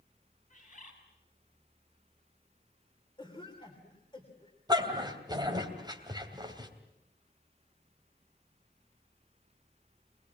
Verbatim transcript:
(no speech)